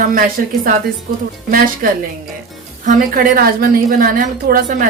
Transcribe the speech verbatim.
हम मैशर के साथ इसको मैश कर लेंगे। हमें खड़े राजमा नहीं बनाने, हमें थोड़ा सा